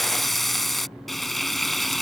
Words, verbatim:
(no speech)